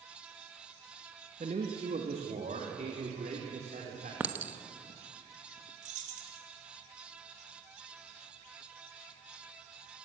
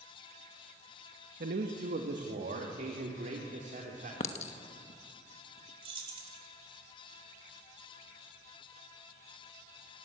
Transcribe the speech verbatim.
The news fueled this war a, a great dissatisfaction.